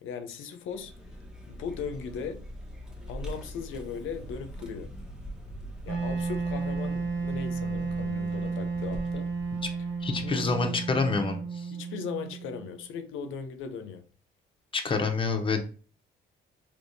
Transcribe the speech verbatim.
Yani Sisyphos bu döngüde anlamsızca böyle dönüp duruyor. Yani absürt kahraman mı neydi sanırım Camus'un buna taktığı adda. Hiçbir zaman çıkaramıyor mu? Hiçbir zaman çıkaramıyor. Sürekli o döngüde dönüyor. Çıkaramıyor ve